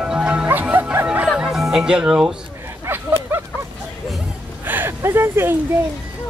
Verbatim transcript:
Angel Rose. Asan si Angel?